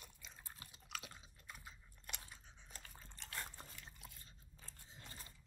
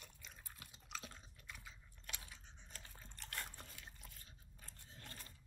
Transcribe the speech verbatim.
(no speech)